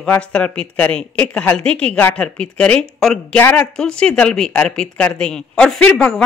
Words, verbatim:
वस्त्र अर्पित करें, एक हल्दी की गांठ अर्पित करें और ग्यारह तुलसी दल भी अर्पित कर दें और फिर भगवान